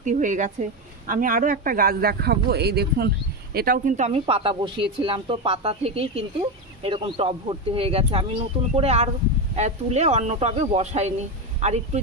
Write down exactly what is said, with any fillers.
ভর্তি হয়ে গেছে। আমি আরও একটা গাছ দেখাবো, এই দেখুন এটাও কিন্তু আমি পাতা বসিয়েছিলাম, তো পাতা থেকেই কিন্তু এরকম টব ভর্তি হয়ে গেছে। আমি নতুন করে আর তুলে অন্য টবে বসাইনি। আর একটু